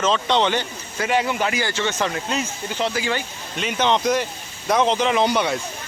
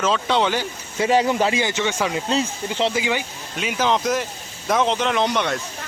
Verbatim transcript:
রডটা বলে সেটা একদম দাঁড়িয়ে আছে চোখের সামনে। প্লিজ একটু শট দেখি ভাই, লেন্থটা মাপতে দেখো কতটা লম্বা গাইস।